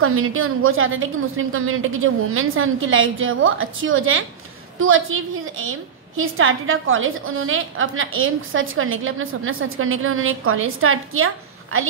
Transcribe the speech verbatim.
Community, वो चाहते थे कि मुस्लिम कम्युनिटी की जो वुमेन्स हैं उनकी लाइफ जो है वो अच्छी हो जाए। To achieve his aim he started a college, उन्होंने अपना एम सर्च करने के लिए, अपना सपना सर्च करने के लिए उन्होंने एक कॉलेज स्टार्ट किया। अली